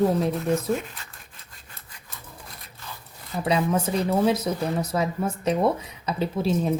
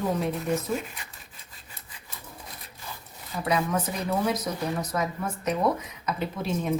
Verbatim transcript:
ઉમેરી દઈશું. આપણે આ મસળીને ઉમેરશું તો એનો સ્વાદ મસ્ત એવો આપણી પૂરીની અંદર